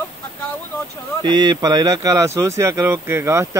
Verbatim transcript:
A cada uno ocho dólares. Y para ir a Cala Sucia creo que gasta